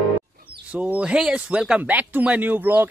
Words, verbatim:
So hey guys, welcome back to my new vlog.